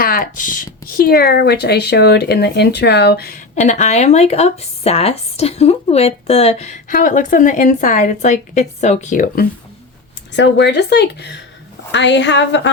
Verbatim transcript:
patch here, which I showed in the intro, and I am like obsessed with the how it looks on the inside. It's like, it's so cute. So we're just like, I have